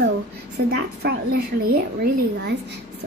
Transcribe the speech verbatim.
So, so that's literally it really, guys. So